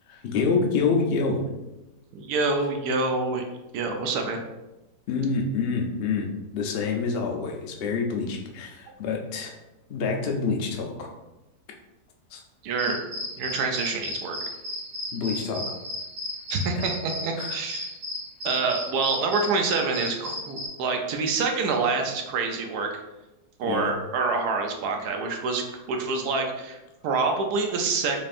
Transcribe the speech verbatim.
Yo, yo, yo. Yo, yo, yo. What's up, man? Mm, mm, mm. The same as always. Very bleachy. But back to Bleach Talk. Your your transition needs work. Bleach Talk. Uh, well, number twenty-seven is cr- like to be second to last is crazy work Yeah. for Urahara's Bankai, which was which was like probably the sec